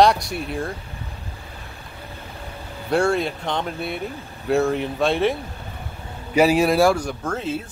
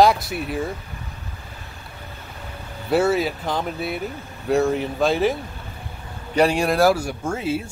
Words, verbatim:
Taxi here, very accommodating, very inviting. Getting in and out is a breeze.